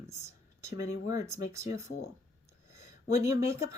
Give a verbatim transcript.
Too many words makes you a fool. When you make a